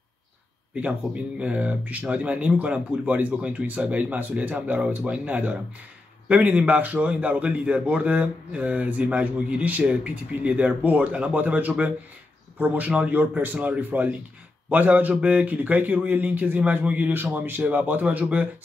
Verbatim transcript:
بگم خب این پیشنهادی من نمی‌کنم پول واریز بکنید تو این سایت و هیچ مسئولیتی هم در رابطه با این ندارم. ببینید این بخشا، این در واقع لیدربورد زیر مجموع گیریشه، پی تی پی لیدربورد. الان با توجه به پروموشنال یور پرسونال ریفرال لینک، با توجه به کلیکایی که روی لینک زیر مجموع گیری شما میشه و با توجه به